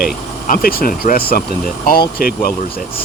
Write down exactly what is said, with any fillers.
Hey, I'm fixing to address something that all TIG welders at